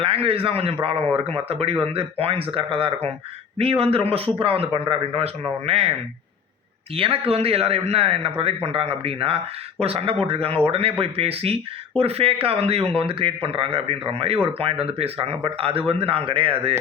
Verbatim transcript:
Language தான் கொஞ்சம் problem இருக்குது, மற்றபடி வந்து பாயிண்ட்ஸ் கரெக்டாக தான் இருக்கும். நீ வந்து ரொம்ப சூப்பராக வந்து பண்ணுற அப்படின்ற மாதிரி சொன்ன உடனே எனக்கு வந்து எல்லோரும் என்ன என்ன ப்ரொஜெக்ட் பண்ணுறாங்க அப்படின்னா, ஒரு சண்டை போட்டிருக்காங்க, உடனே போய் பேசி ஒரு ஃபேக்காக வந்து இவங்க வந்து க்ரியேட் பண்ணுறாங்க அப்படின்ற மாதிரி ஒரு பாயிண்ட் வந்து பேசுகிறாங்க. பட் அது வந்து நான் கிடையாது.